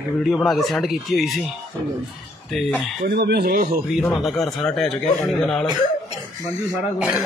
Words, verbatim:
Video बना के send की हुई सी ते वीर होना दा घर सारा ढह चुकिया पानी दे नाल। सारा